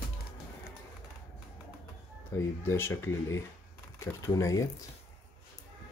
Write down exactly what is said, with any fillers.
طيب ده شكل الايه كرتونيات.